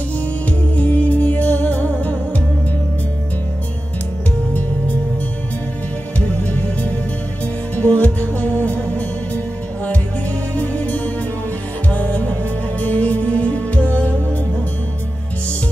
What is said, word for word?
我太爱你，爱你。